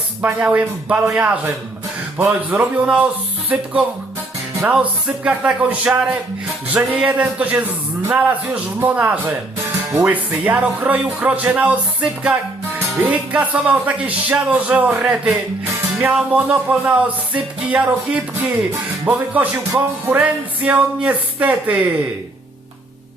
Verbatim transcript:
wspaniałym baloniarzem. Ponoć zrobił na osypką, na osypkach taką siarę, że nie jeden to się znalazł już w Monarze. Łysy Jaro kroił krocie na osypkach i kasował takie siano, że orety. Miał monopol na osypki Jaro Kipki, bo wykosił konkurencję on niestety.